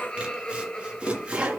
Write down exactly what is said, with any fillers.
(no speech)